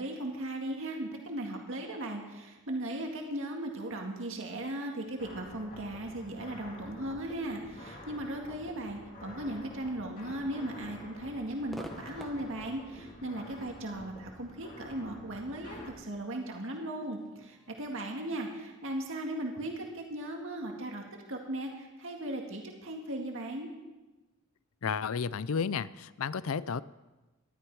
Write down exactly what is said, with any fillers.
lý công khai đi ha, mình thấy cái này hợp lý đó bạn. Mình nghĩ là các nhóm mà chủ động chia sẻ đó thì cái việc mà phân ca sẽ dễ là đồng thuận hơn á ha. Nhưng mà đôi khi á bạn vẫn có những cái tranh luận á, nếu mà ai cũng thấy là nhóm mình vất vả hơn thì bạn, nên là cái vai trò mà tạo không khí cởi mở của quản lý á, thật sự là quan trọng lắm luôn. Vậy theo bạn đó nha, làm sao để mình khuyến khích các nhóm á, họ trao đổi tích cực nè, thay vì là chỉ trích than phiền vậy bạn? Rồi bây giờ bạn chú ý nè, bạn có thể tổ